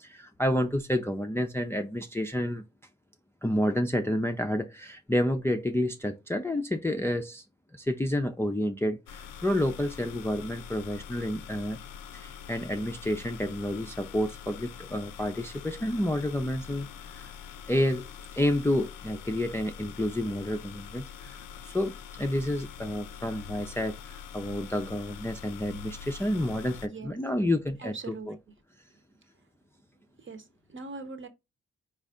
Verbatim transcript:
I want to say governance and administration in modern settlement are democratically structured and citi- uh, citizen oriented. You know, local self government, professional in, uh, and administration technology supports public uh, participation. And modern governments uh, aim aim to uh, create an inclusive model government. So uh, this is uh, from my side about the governance and the administration in modern settlement. Yes, Now you can add to more. absolutely. Yes. Now I would like